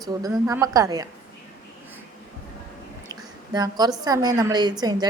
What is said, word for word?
ചൂടെന്ന് നമുക്കറിയാം. കുറച്ച് സമയം നമ്മൾ ഇത് ചേഞ്ച്